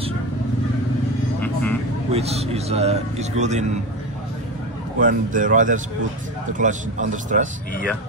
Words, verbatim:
mm-hmm. which is uh, is good in when the riders put the clutch under stress. Yeah.